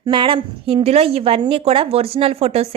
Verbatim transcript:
Madam ఇందులో ఇవన్నీ కూడా ఒరిజినల్ ఫొటోసే.